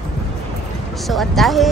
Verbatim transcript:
So at dahil